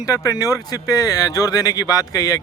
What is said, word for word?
Entrepreneurship पे जोर देने की बात कही है।